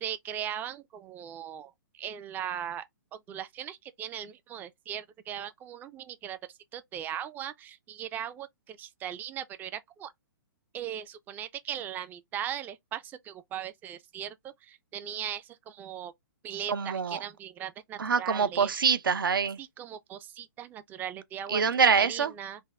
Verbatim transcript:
se creaban como en las ondulaciones que tiene el mismo desierto, se quedaban como unos mini crátercitos de agua y era agua cristalina, pero era como, eh, suponete que la mitad del espacio que ocupaba ese desierto tenía esas como piletas que Como, eran bien grandes ajá, como naturales, positas ahí. sí, como pocitas naturales de ¿Y agua dónde era eso? cristalina.